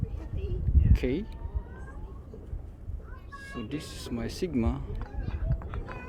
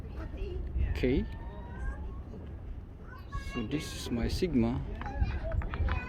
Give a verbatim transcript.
Okay, so this is my Sigma.